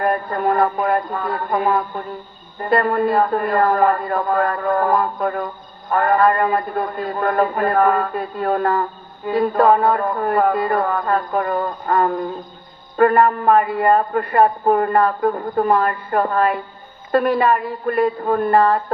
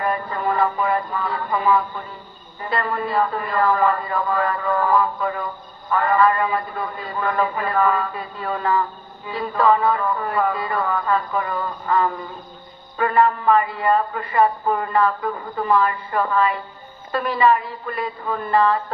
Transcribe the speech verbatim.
যেমন অপরাধীকে ক্ষমা করি, তেমনি তুমি আমাদের অপরাধ ক্ষমা করো। আর আমাদিগকে প্রলোভনে পড়িতে দিও না, কিন্তু অনর্থ হইতে রক্ষা করো। আমিন। প্রণাম মারিয়া, প্রসাদ পূর্ণা, প্রভু তোমার সহায়, তুমি নারী কুলে ধন্যা।